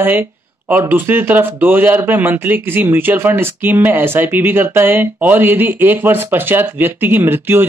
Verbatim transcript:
है और दूसरी तरफ दो हजार रुपए मंथली किसी म्यूचुअल फंड स्कीम में एस आई पी भी करता है। और यदि एक वर्ष पश्चात व्यक्ति की मृत्यु हो